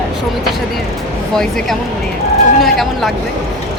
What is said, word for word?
সৌমিত্র সাদির ভয়েসে কেমন অভিনয় কেমন লাগবে